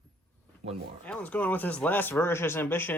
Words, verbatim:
One more. Alan's going with his last Vericious Ambition.